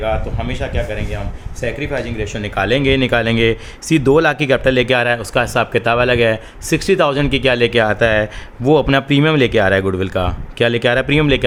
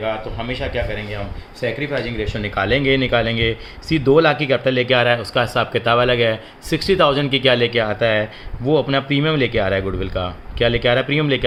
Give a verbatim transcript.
तो हमेशा क्या करेंगे, हम सेक्रीफाइसिंग रेशो निकालेंगे निकालेंगे सी दो लाख की कैपिटल लेके आ रहा है, उसका हिसाब किताब अलग है। सिक्सटी थाउजेंड की क्या लेके आता है, वो अपना प्रीमियम लेके आ रहा है, गुडविल का क्या लेके आ रहा है, प्रीमियम लेके